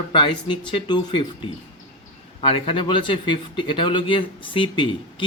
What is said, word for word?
Price নিচ্ছে two fifty, আর এখানে বলেছে ফিফটি, এটা হলো গিয়ে সিপি।